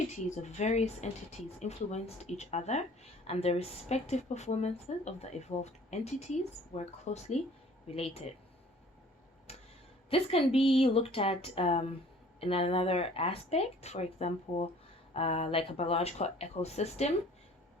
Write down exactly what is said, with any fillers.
Entities of various entities influenced each other, and the respective performances of the evolved entities were closely related. This can be looked at um, in another aspect, for example, uh, like a biological ecosystem.